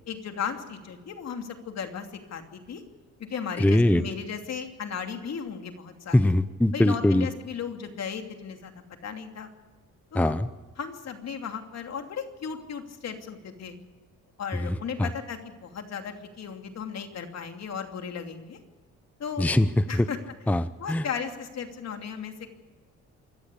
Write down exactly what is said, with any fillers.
एक जो dance teacher थी वो हम सबको गरबा सिखाती थी, क्योंकि हमारे जैसे ग्रेट। मेरे जैसे अनाड़ी भी होंगे बहुत सारे। भई नॉर्थ इंडिया बिल्कुल। से भी लोग जो गए थे जिन्हें ज़्यादा पता नहीं था। तो हाँ, हम सबने वहाँ पर और बड़े क्यूट-क्यूट स्टेप्स होते थे और हुँ, उन्हें हाँ। पता था कि बहुत ज़्यादा ट्रिकी होंगे तो हम नहीं कर पाएँगे और बुरे लगेंगे। तो जी। हाँ, बहुत प्यारे से स्टेप्स उन्होंने हमें सिख